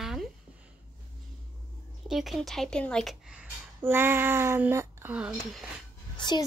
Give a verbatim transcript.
lamb. You can type in like lamb, um, Susan.